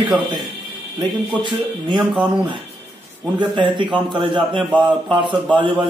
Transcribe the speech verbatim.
करते हैं, लेकिन कुछ नियम कानून है उनके तहत ही काम करे जाते हैं। पार्षद बाजे बाजे